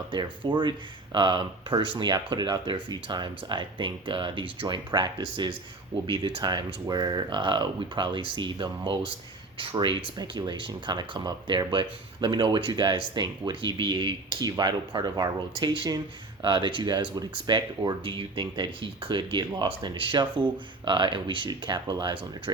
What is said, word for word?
out there for it. Um, personally, I put it out there a few times. I think uh, these joint practices will be the times where uh, we probably see the most trade speculation kind of come up there. But let me know what you guys think. Would he be a key vital part of our rotation uh, that you guys would expect, or do you think that he could get lost in the shuffle uh, and we should capitalize on the trade?